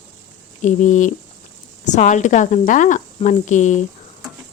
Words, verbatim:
ఇవి సాల్ట్ కాకుండా మనకి